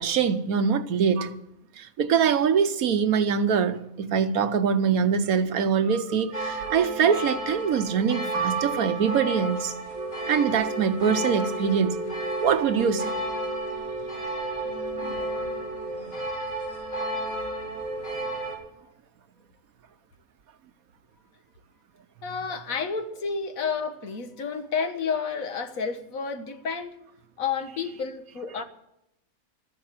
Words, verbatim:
Shane, you're not late. Because I always see my younger, if I talk about my younger self, I always see I felt like time was running faster for everybody else. And that's my personal experience. What would you say? Uh, I would say, uh, please don't tell your uh, self worth depend on people who are